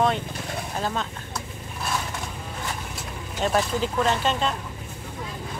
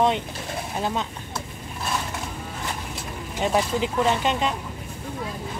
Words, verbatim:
Oi, alamak. Eh, batu dikurangkan, Kak.